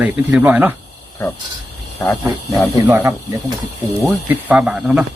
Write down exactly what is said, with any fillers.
เป็นที่เรียบร้อยเนาะครับสาธุสาธุเรียบร้อยครับเดี๋ยวผมจะโอ้ยปิดฝาบาทนะครับเนาะ